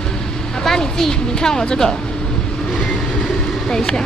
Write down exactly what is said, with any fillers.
爸爸，你自己，你看我这个，等一下。